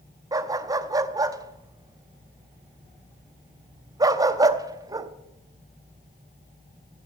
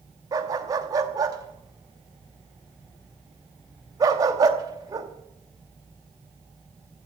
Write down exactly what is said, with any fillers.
(no speech)